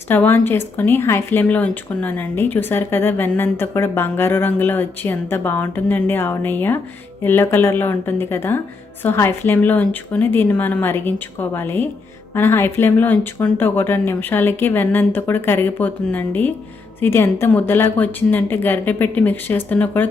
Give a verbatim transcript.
Stove on చేసుకొని high ఫ్లేమ్లో ఉంచుకున్నానండి. చూసారు కదా వెన్న అంతా కూడా బంగారు రంగులో వచ్చి ఎంత బాగుంటుందండి. ఆవు నెయ్యి ఎల్లో కలర్లో ఉంటుంది కదా. సో హై ఫ్లేమ్లో ఉంచుకొని దీన్ని మనం మరిగించుకోవాలి. మనం హై ఫ్లేమ్లో ఉంచుకుంటే ఒక రెండు నిమిషాలకి వెన్న అంతా కూడా కరిగిపోతుందండి. సో ఇది ఎంత ముద్దలాగా వచ్చిందంటే గరిటె పెట్టి మిక్స్ చేస్తున్నా కూడా